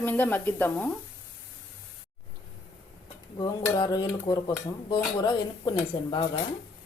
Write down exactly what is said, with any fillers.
మీద మగ్గిద్దాము. గోంగూర రొయ్యల కూర కోసం గోంగూర వెనుక్కునేసాను బాగా.